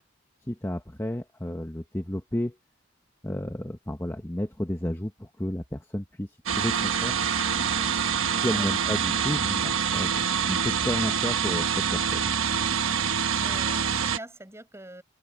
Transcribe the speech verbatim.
quitte à après, heu, le développer, heu, enfin voilà, y mettre des ajouts pour que la personne puisse y trouver son compte. Si elle n'aime pas du tout, bon bah, voilà, je je ne peux plus rien faire pour cette personne. Ouais, ouais, c'est bien, c'est-à-dire que